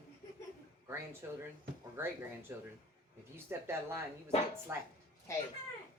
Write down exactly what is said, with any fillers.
grandchildren, or great-grandchildren. If you stepped out of line, you was getting slapped. Hey,